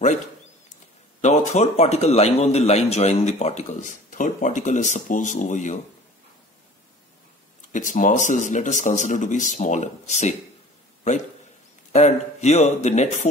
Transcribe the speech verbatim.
right? Now a third particle lying on the line joining the particles. Third particle is supposed over here. Its mass is, let us consider to be small m, say, right? And here the net force